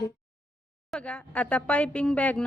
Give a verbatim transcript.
बघा आता piping bag